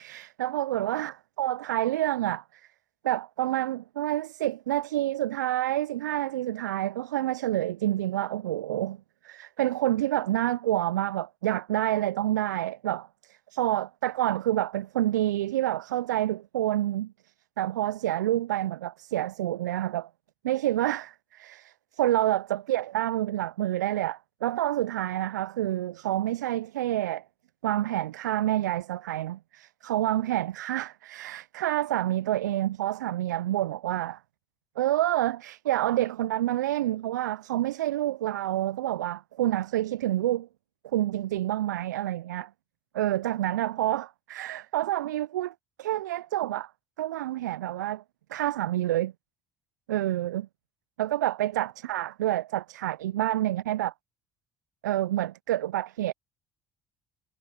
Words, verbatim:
แล้วปรากฏว่า พอท้ายเรื่องอะ แบบประมาณ ประมาณ สิบ นาทีสุดท้าย สิบห้า นาทีสุดท้าย ก็ค่อยมาเฉลยจริง ๆ ว่า โอ้โฮ เป็นคนที่แบบน่ากลัวมาก แบบอยากได้อะไรต้องได้ แบบพอ แต่ก่อนคือแบบเป็นคนดีที่แบบเข้าใจทุกคน แต่พอเสียลูกไปเหมือนแบบเสียศูนย์เลยอะค่ะ แบบไม่คิด ว่า คนเราแบบจะเปลี่ยนหน้ามือเป็นหลังมือได้เลยอะ แล้วตอนสุดท้ายนะคะ คือเขาไม่ใช่แค่วางแผนฆ่าแม่ยายสะใภ้เนาะ เขาวางแผน ฆ่า ฆ่าสามีตัวเอง เพราะสามีอะบ่นบอกว่า "เออ อย่าเอาเด็กคนนั้นมาเล่น เพราะว่าเขาไม่ใช่ลูกเรา" แล้วก็บอกว่า "คุณน่ะเคยคิดถึงลูกคุณจริง ๆ บ้างไหม?" อะไรอย่างเงี้ย เออ จากนั้นน่ะพอ พอสามีพูดแค่เนี้ยจบอะ ก็วางแผนแบบว่าฆ่าสามีเลย เออ แล้วก็แบบไปจัดฉากด้วย จัดฉากอีกบ้านหนึ่งให้แบบ เอ่อ เหมือนเกิดอุบัติเหตุ